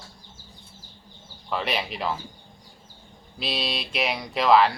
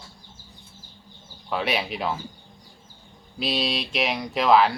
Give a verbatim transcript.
ขอแรงพี่น้องมีแกงเขียวหวาน